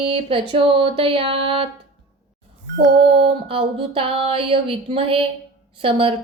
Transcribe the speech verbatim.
प्रचोदयात्। ॐ अवधूताय विद्महे समर्थ